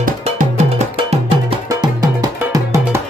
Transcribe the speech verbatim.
(no speech)